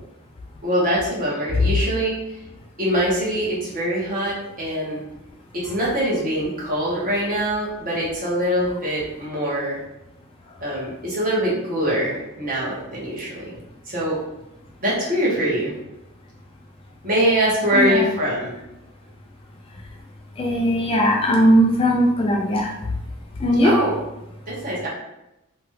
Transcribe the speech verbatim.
Well, that's a bummer. Usually, in my city, it's very hot, and it's not that it's being cold right now, but it's a little bit more. Um, it's a little bit cooler now than usually. So that's weird for you. May I ask where are you Yeah, from? uh, yeah, I'm from Colombia. And you? Oh, that's nice.